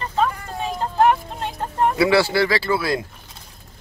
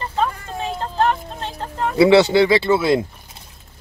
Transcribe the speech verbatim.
Das darfst du nicht, das darfst du nicht, das darfst du nicht. Nimm das schnell weg, Lorraine.